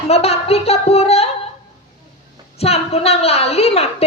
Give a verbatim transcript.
Mabakti kapura sampunang lali mati